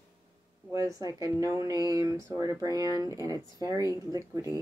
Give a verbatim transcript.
was like a no-name sort of brand, and it's very liquidy.